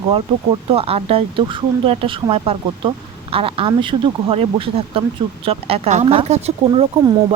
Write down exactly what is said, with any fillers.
গল্প করতো, আড্ডা দিত, সুন্দর একটা সময় পার করতো। আর আমি শুধু ঘরে বসে থাকতাম চুপচাপ একা। আমার কাছে কোনো রকম মোবাইল